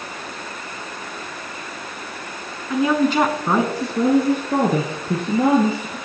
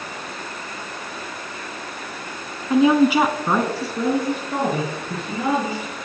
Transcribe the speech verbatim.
And young Jack writes as well as his body, pretty honest.